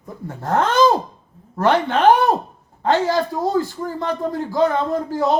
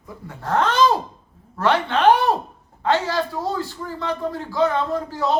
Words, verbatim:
But now, right now, I have to always scream out to me to God. I want to be all.